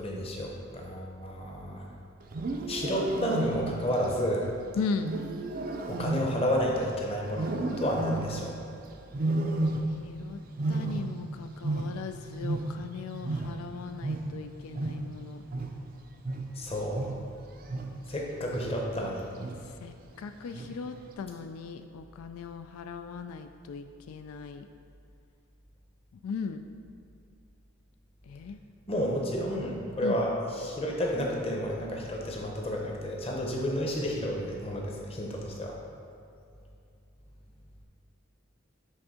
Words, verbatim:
どれでしょうか。拾ったのにもかかわらず、うん、お金を払わないといけないものとは何でしょう。拾ったにもかかわらずお金を払わないといけないもの。そう。せっかく拾ったのに。せっかく拾ったのにお金を払わないといけない。うん。え？もうもちろんこれは拾いたくなくてもなんか拾ってしまったとかじゃなくて、ちゃんと自分の意思で拾うものです。ヒントとしては。